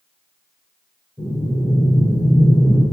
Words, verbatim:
(no speech)